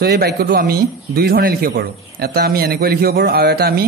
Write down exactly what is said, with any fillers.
তো এই বাক্যটো আমি দুই ধৰণে লিখিব পাৰো। এটা আমি এনেকৈ লিখিব পাৰো আৰু এটা আমি